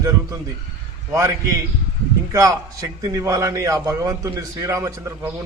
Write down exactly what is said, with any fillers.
జరుగుతుంది. వారికి ఇంకా శక్తినివ్వాలని ఆ భగవంతుని శ్రీరామచంద్ర ప్రభు